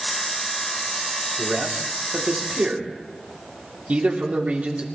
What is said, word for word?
The rest have disappeared, either from the regions